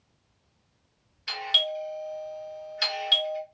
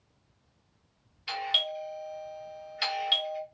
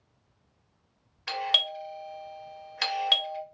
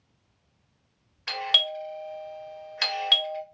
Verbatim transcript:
(no speech)